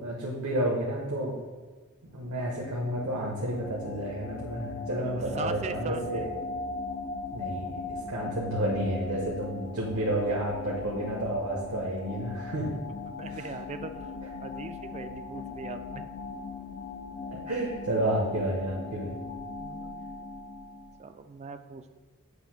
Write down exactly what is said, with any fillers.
चुप भी रहोगे ना तो मैं ऐसे कहूंगा तो आंसर ही पता चल जाएगा ना तुम्हें। चलो अब बताओ सांसे इसका आंसर। सांसे। नहीं, इसका आंसर ध्वनि है। जैसे तुम चुप भी रहोगे, हाथ पटकोगे ना तो आवाज तो आएगी ना। अरे यार ये तो अजीब सी पहेली पूछ ली आपने। चलो आपके बारे में, आपके बारे में। हम्म, चलो मैं पूछ